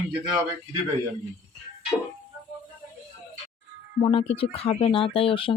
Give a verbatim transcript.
যেতে হবে, খিদে পেয়ে যাবে। কিন্তু মোনা কিছু খাবে না, তাই ওর সঙ্গে